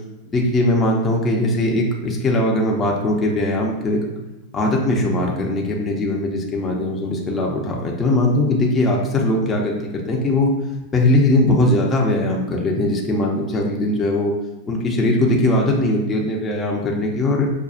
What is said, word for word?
देखिए, मैं मानता हूँ कि जैसे एक इसके अलावा अगर मैं बात करूँ कि व्यायाम को एक आदत में शुमार करने की अपने जीवन में जिसके माध्यम से हम इसका लाभ उठा पाएँ, तो मैं मानता हूँ कि देखिए अक्सर लोग क्या गलती करते हैं कि वो पहले ही दिन बहुत ज़्यादा व्यायाम कर लेते हैं, जिसके माध्यम से अगले दिन जो है वो उनके शरीर को देखिए आदत नहीं होती है उतने व्यायाम करने की और